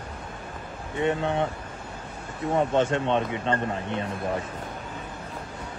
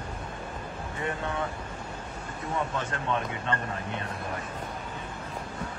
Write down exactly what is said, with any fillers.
ਇਹਨਾਂ ਚੌਹਾਂ ਪਾਸੇ ਮਾਰਕੀਟਾਂ ਬਣਾਈਆਂ ਨੇ ਬਾਦਸ਼ਾਹ